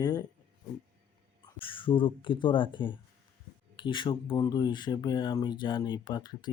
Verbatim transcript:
সুরক্ষিত রাখে। কৃষক বন্ধু হিসেবে আমি জানি প্রাকৃতিক